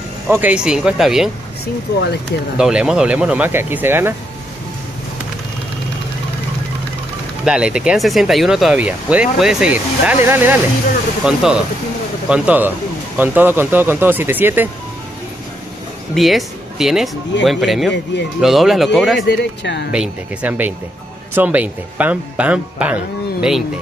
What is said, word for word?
Ok, cinco está bien. cinco a la izquierda. Doblemos, doblemos nomás que aquí se gana. Dale, te quedan sesenta y uno todavía. Puedes, puedes seguir. Dale, dale, dale. Con todo. Con todo. Con todo, con todo, con todo. siete, siete. diez. ¿Tienes? diez, buen diez, premio. diez, diez, diez, lo doblas, diez, lo cobras. Derecha. veinte, que sean veinte. Son veinte. Pam, pam, pam. veinte.